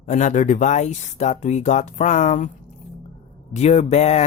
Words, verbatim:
Another device that we got from Gearbest